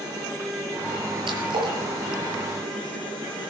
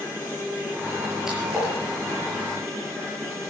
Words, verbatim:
(no speech)